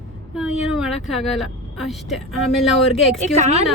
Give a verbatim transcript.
ಏನೂ ಮಾಡೋಕ್ಕಾಗಲ್ಲ ಅಷ್ಟೇ. ಆಮೇಲೆ ನಾವು ಅವ್ರಿಗೆ ಎಕ್ಸ್ಕ್ಯೂಸ್